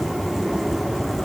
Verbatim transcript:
(no speech)